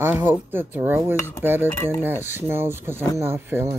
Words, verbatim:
I hope the throw is better than that smells, because I'm not feeling